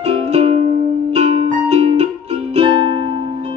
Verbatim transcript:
(no speech)